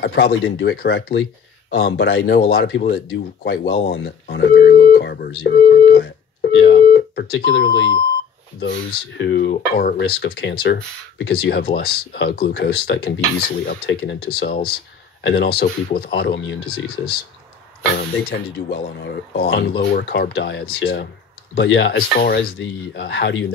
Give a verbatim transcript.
I probably didn't do it correctly, um, but I know a lot of people that do quite well on the, on a very low carb or zero carb diet. Yeah, particularly those who are at risk of cancer because you have less uh, glucose that can be easily uptaken into cells, and then also people with autoimmune diseases. Um, they tend to do well on on, on lower carb diets. Yeah, but yeah, as far as the uh, how do you